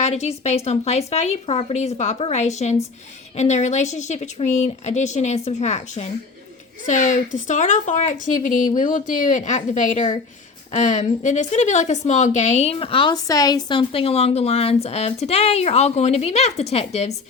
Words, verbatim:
strategies based on place value properties of operations and the relationship between addition and subtraction. So to start off our activity, we will do an activator, um, and it's going to be like a small game. I'll say something along the lines of, today you're all going to be math detectives.